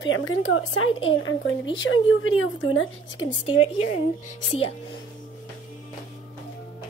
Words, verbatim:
Okay, I'm gonna go outside and I'm going to be showing you a video of Luna. So you can stay right here and see ya.